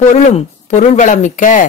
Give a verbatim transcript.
பொருளும் பொருள் வளம் மிக்க